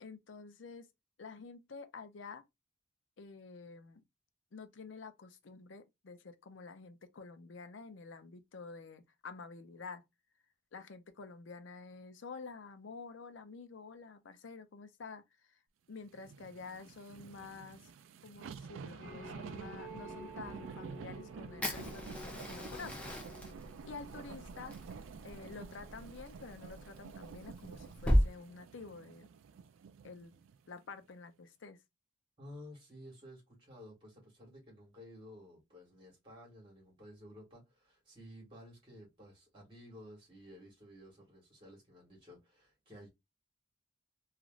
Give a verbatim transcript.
Entonces, la gente allá eh, no tiene la costumbre de ser como la gente colombiana en el ámbito de amabilidad. La gente colombiana es, hola, amor, hola, amigo, hola, parcero, ¿cómo está? Mientras que allá son más, ¿cómo decirlo? Son más, no son tan familiares con el resto de personas que conocen. Y al turista eh, lo tratan bien, pero no lo tratan tan bien a como si fuese un nativo de el- la parte en la que estés. Ah, sí, eso he escuchado. Pues a pesar de que nunca he ido pues ni a España ni a ningún país de Europa, sí varios que pues amigos y he visto videos en redes sociales que me han dicho que hay